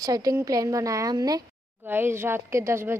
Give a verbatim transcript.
Setting plan बनाया हमने guys. रात के दस बजे